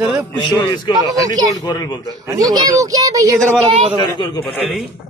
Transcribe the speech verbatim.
इसको Honey gold coral बोलता है। इधर वाला भी पता है।